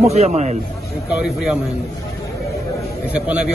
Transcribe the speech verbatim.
¿Cómo se llama él? Un cabrón friamente. Él se pone